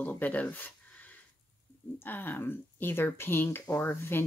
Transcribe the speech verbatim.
little bit of um, either pink or vintage